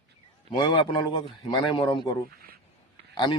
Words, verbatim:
ময়ো আপোনালোকক সিমানেই মৰম কৰোঁ। আমি